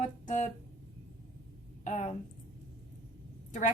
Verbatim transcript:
what the um,